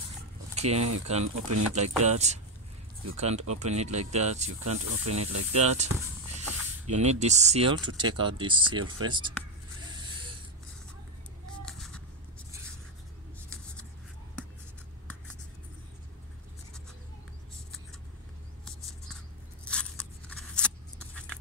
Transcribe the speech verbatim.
Okay, you can open it like that. You can't open it like that. You can't open it like that. You need this seal to take out this seal first.